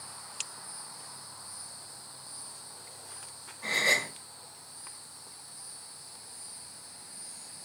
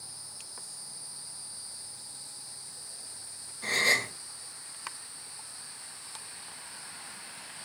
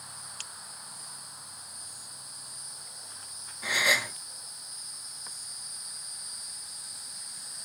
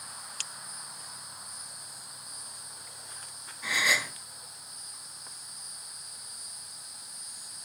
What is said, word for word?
(no speech)